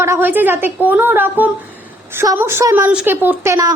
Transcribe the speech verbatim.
করা হয়েছে যাতে কোনো রকম সমস্যায় মানুষকে পড়তে না